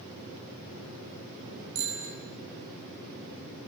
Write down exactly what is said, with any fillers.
(no speech)